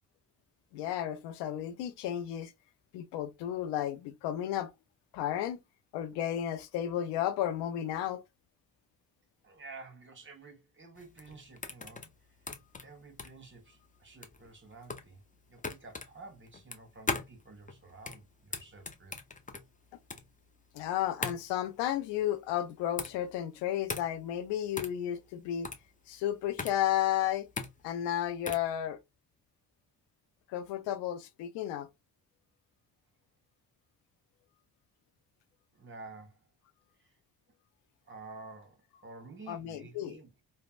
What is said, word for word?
Yeah, responsibility changes people too, like becoming a parent or getting a stable job or moving out. Yeah, because every every friendship, you know, every friendship shape personality. You pick up habits, you know, from the people you surround yourself with. Uh, and sometimes you outgrow certain traits, like maybe you used to be super shy and now you're comfortable speaking up. Yeah, uh, or Or maybe maybe.